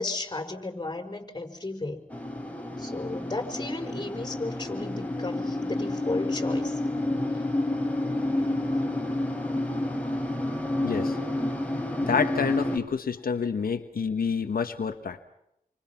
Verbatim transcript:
charging environment everywhere. So that's even E Vs will truly become the default choice. Yes, that kind of ecosystem will make E V much more practical.